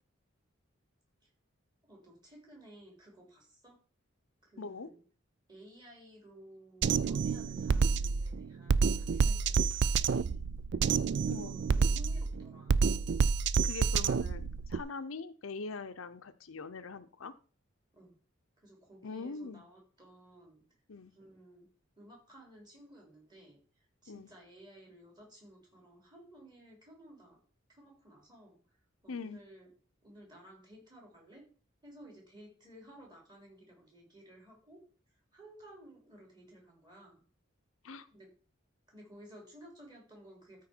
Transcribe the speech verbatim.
어, 너 최근에 그거 봤어? 뭐? 그 에이아이로 연애하는 사람들에 대한 다큐멘터리. 어, 흥미롭더라. 그게 그러면은 사람이 에이아이랑 같이 연애를 하는 거야? 응. 그래서 거기에서 음, 나왔던 음, 무슨 음악하는 친구였는데 음, 진짜 에이아이를 여자친구처럼 하루 종일 켜놓다 켜놓고 나서 어, 음, 오늘 오늘 나랑 데이트하러 갈래? 해서 이제 데이트하러 나가는 길에 막 얘기를 하고 한강으로 데이트를 간 거야. 근데 근데 거기서 충격적이었던 건 그게